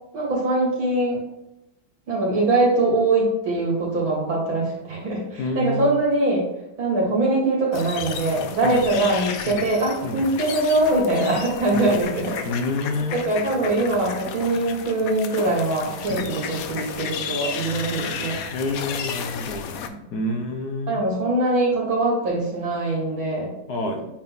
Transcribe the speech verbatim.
なんか最近、なんか意外と多いっていうことが分かったらしくてなんかそんなに、なんだ、コミュニティとかないので、誰かが見つけて、あ、見つけたよみたいな感じなんですけど。だから多分今ははちにん、きゅうにんくらいは、テレビで見つける人はいるらしいですね。でもそんなに関わったりしないんで、はい。